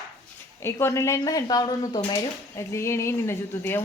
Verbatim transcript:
એ કોરની લાઈનમાં હે ને પાવડર નહોતો માર્યો એટલે એને એની જ હતું તે